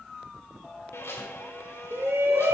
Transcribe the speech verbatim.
(no speech)